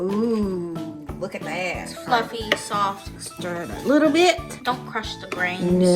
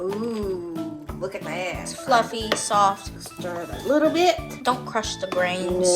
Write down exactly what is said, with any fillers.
Ooh, look at that. It's fluffy, soft. Stir it a little bit. Don't crush the grains.